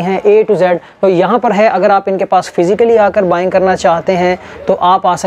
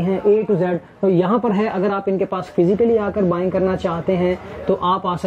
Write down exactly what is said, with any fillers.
हैं ए to Z. तो यहाँ पर है, अगर आप इनके पास फिजिकली आकर बाइंग करना चाहते हैं तो आप आ सकते